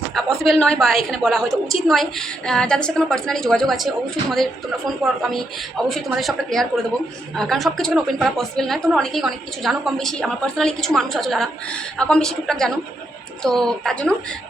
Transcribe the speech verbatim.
Possible নয় বা এখানে বলা হয়তো উচিত নয়। যাদের সাথে আমার পার্সোনালি যোগাযোগ আছে অবশ্যই তোমাদের তোমরা ফোন করো, আমি অবশ্যই তোমাদের সবটা ক্লিয়ার করে দেবো, কারণ সব কিছু ওপেন করা পসিবল নয়। তোমরা অনেকেই অনেক কিছু জানো কম বেশি, আমার পার্সোনালি কিছু মানুষ আছে যারা কম বেশি টুকটাক জানো, তো তার জন্য